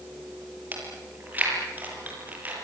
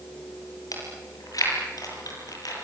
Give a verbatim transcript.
(no speech)